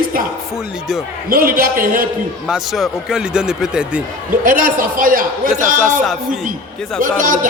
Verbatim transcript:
Full leader. No leader can help you. Ma soeur, aucun leader ne peut t'aider. Que ça soit Safi, que ça soit Ruby,